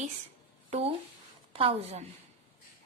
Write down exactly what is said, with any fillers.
is two thousand.